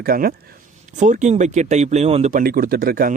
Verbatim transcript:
இருக்காங்க. Forking bucket டைப்லையும் வந்து பண்ணி கொடுத்துட்ருக்காங்க.